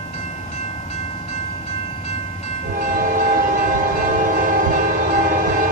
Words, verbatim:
(no speech)